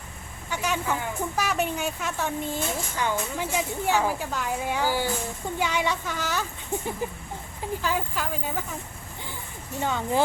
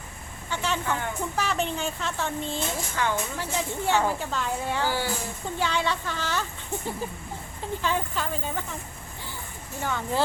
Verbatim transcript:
อาการของคุณป้าเป็นยังไงคะตอนนี้มันจะเที่ยงมันจะบ่ายแล้วคุณยายล่ะคะคุณยายล่ะคะเป็นไงบ้างพี่น้องเอ้ย